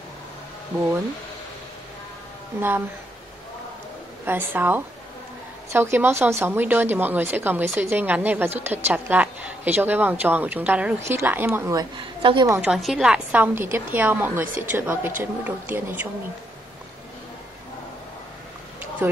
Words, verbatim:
bốn, năm và sáu. Sau khi móc xong sáu mươi đơn thì mọi người sẽ cầm cái sợi dây ngắn này và rút thật chặt lại để cho cái vòng tròn của chúng ta nó được khít lại nha mọi người. Sau khi vòng tròn khít lại xong thì tiếp theo mọi người sẽ trượt vào cái chân mũi đầu tiên này cho mình.